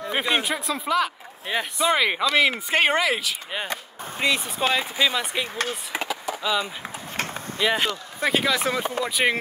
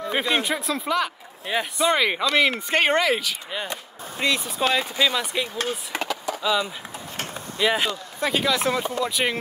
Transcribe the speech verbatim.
fifteen tricks on flat? Yes. Sorry, I mean, skate your age. Yeah. Please subscribe to Payman Skateboards. Um, yeah. Thank you guys so much for watching.